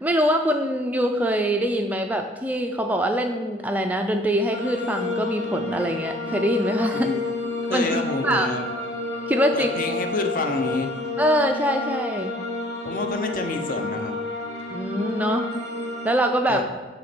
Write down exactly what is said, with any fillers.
ไม่รู้ว่าคุณยูเคยได้ยินไหมแบบที่เขาบอกว่าเล่นอะไรนะดนตรีให้พืชฟังก็มีผลอะไรเงี้ยเคยได้ยินไหมคะเคมันยจริครับงหรือเปผมเคล่ายครับคิดว่าเปิจริงดเพลงให้พืชฟังนี้ เออใช่ใช่ผมว่าก็น่าจะมีส่วนนะครับ อืมเนาะแล้วเราก็แบบครับ